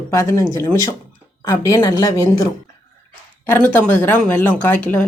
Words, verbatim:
பதினஞ்சு நிமிஷம் அப்படியே நல்லா வெந்துடும். இரநூத்தம்பது கிராம் வெல்லம், கால் கிலோ